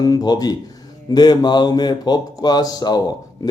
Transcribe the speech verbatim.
법이 내 마음의 법과 싸워